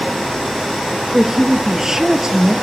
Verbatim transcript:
but he would be sure to